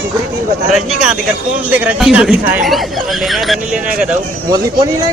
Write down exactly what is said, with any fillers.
रजनीकांत कर कौन देख रजनीकांत दिखाए लेना है नहीं लेना है